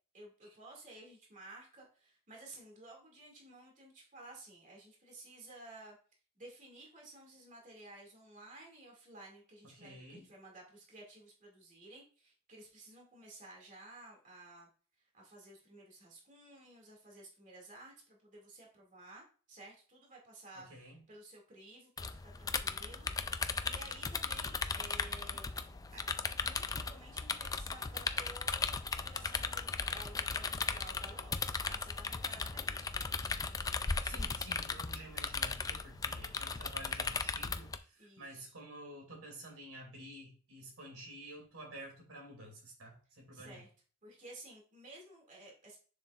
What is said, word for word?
Eu, eu posso, aí a gente marca, mas assim, logo de antemão eu tenho que te falar assim, a gente precisa definir quais são esses materiais online e offline que a gente vai, que a gente vai mandar para os criativos produzirem, que eles precisam começar já a, a fazer os primeiros rascunhos, a fazer as primeiras artes para poder você aprovar, certo? Tudo vai passar okay. pelo seu crivo, tá tranquilo. E aí também, é, mas como eu tô pensando em abrir e expandir, eu tô aberto para mudanças, tá? Sem problema. Certo. Porque assim, mesmo... É, é,